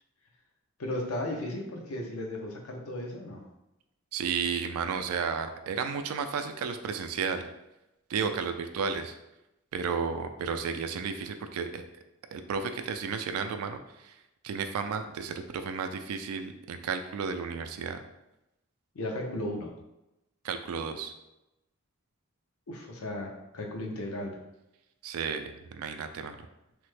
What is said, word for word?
Pero estaba difícil porque si les dejó sacar todo eso, no. Sí, mano, o sea, era mucho más fácil que a los presencial, digo, que a los virtuales, pero, pero seguía siendo difícil porque eh, el profe que te estoy mencionando, mano, tiene fama de ser el profe más difícil en cálculo de la universidad. Y era cálculo uno. Cálculo dos. Uf, o sea, cálculo integral. Sí, imagínate, mano.